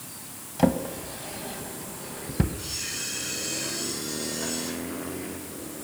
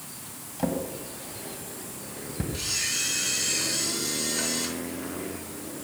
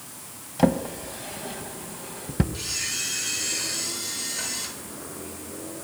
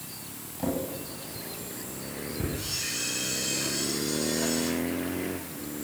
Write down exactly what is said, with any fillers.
(no speech)